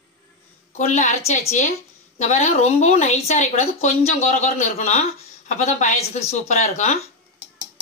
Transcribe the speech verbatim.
கொள்ளை அரைச்சாச்சு. இந்த பாருங்க, ரொம்பவும் நைஸாக அரைக்கூடாது, கொஞ்சம் குறை குறைன்னு இருக்கணும். அப்போ தான் பாயசத்துக்கு சூப்பராக இருக்கும்.